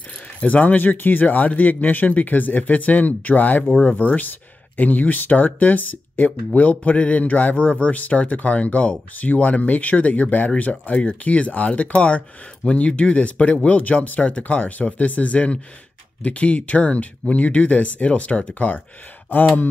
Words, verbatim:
As long as your keys are out of the ignition, because if it's in drive or reverse and you start this, it will put it in drive or reverse, start the car and go. So you want to make sure that your batteries are, or your key is out of the car when you do this, but it will jump start the car. So if this is in the key turned, when you do this, it'll start the car. Um,